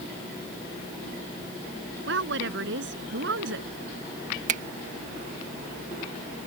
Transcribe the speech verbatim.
Well, whatever it is, who owns it?